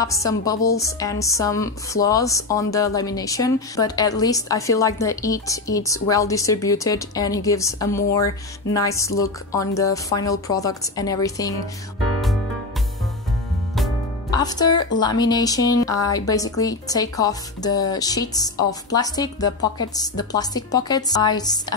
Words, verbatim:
have some bubbles and some flaws on the lamination, but at least I feel like the heat is well distributed and it gives a more nice look on the final product and everything. After lamination, I basically take off the sheets of plastic, the pockets, the plastic pockets. I